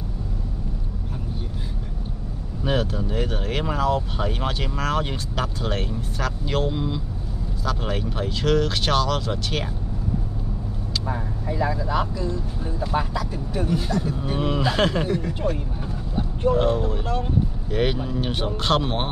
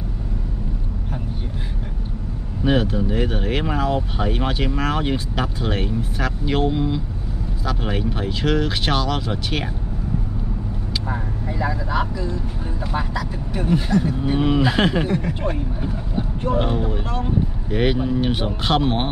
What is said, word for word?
nè từ đấy từ đấy mau phải mau chơi mau nhưng đáp lệnh sát nhôm đáp lệnh phải chơi cho rồi chẹt mà hay là đó cứ lưu tập ba ta từng từng từng từng trời mà vậy nhưng sống khăm mà